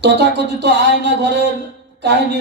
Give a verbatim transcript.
তথাকথিত আয়না ঘরের কাহিনী